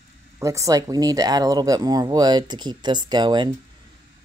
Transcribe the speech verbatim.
looks like we need to add a little bit more wood to keep this going.